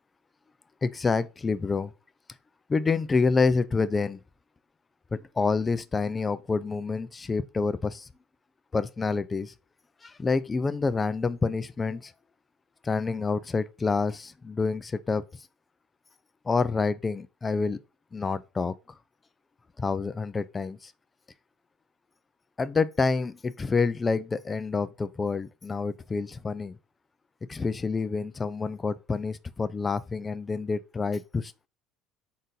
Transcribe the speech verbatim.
Exactly, bro. We didn't realize it within, but all these tiny awkward moments shaped our pers- personalities. Like even the random punishments, standing outside class, doing sit ups, or writing, I will not talk thousand hundred times. At that time, it felt like the end of the world. Now it feels funny, especially when someone got punished for laughing and then they tried to